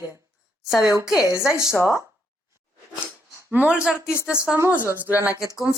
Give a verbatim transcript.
Sabeu què és això? Molts artistes famosos durant aquest confinament